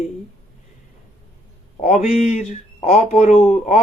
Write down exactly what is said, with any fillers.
অবীর অপর